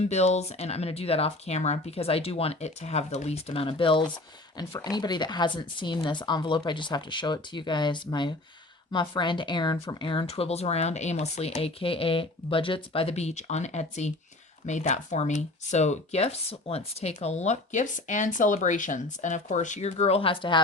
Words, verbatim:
bills, and I'm going to do that off camera because I do want it to have the least amount of bills. And for anybody that hasn't seen this envelope, I just have to show it to you guys. My my friend Erin from Erin Twibbles Around Aimlessly, aka Budgets by the Beach on Etsy, made that for me. So gifts, let's take a look. Gifts and celebrations. And of course, your girl has to have